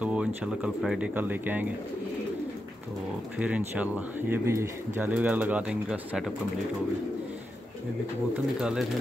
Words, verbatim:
तो वो इंशाल्लाह कल फ्राइडे कल लेके आएंगे। तो फिर इंशाल्लाह ये भी जाली वगैरह लगा देंगे, इनका सेटअप कंप्लीट हो गया। ये भी कबूतर निकाले थे।